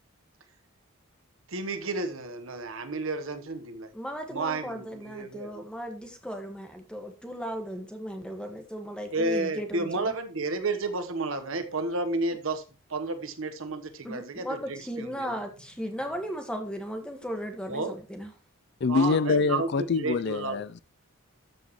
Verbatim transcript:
तिमी किन हामी लिएर जान्छौ नि तिमीलाई मलाई त मन पर्दैन त्यो मलाई डिस्कोहरुमा त्यो टु लाउड हुन्छ ह्यान्डल गर्ने चाहिँ मलाई इरिटेट हुन्छ त्यो मलाई पनि धेरै बेर चाहिँ बस्न मन लाग्दैन है पन्ध्र मिनेट दस पन्ध्र बीस मिनेट सम्म चाहिँ ठीक लाग्छ के त्यो छिर्न छिर्न पनि म सक्दिन म एकदम टोलरेट गर्न सक्दिन विजय दाइ यार कति बोले यार